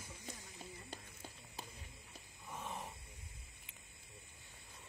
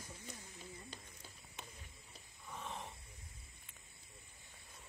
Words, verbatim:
(no speech)